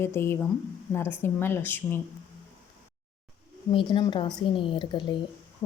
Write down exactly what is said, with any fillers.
தெய்வம் நரசிம்ம லட்சுமி. மிதுனம் ராசி நேயர்களே,